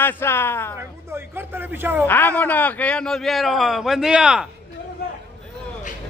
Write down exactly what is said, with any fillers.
Para el mundo y córtale, pichado. Vámonos, que ya nos vieron. Buen día.